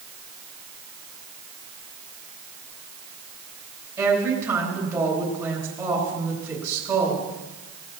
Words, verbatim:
every time the ball would glance off from the thick skull.